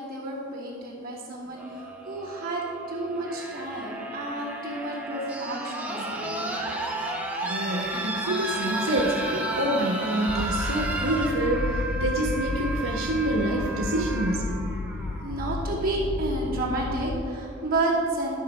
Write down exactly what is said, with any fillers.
they were painted by someone who had too much time and too much perfectionism. And it seems it. Oh my god, they're so beautiful. They just make you question your life decisions. Not to be uh, dramatic, but